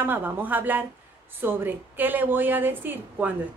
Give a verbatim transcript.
Vamos a hablar sobre qué le voy a decir cuando